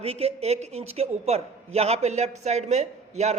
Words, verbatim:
नाभि के एक इंच के ऊपर यहाँ पे लेफ्ट साइड में या